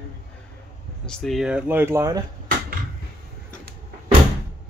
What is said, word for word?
There's the uh, load liner.